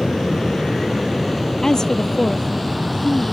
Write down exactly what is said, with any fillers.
As for the fourth, he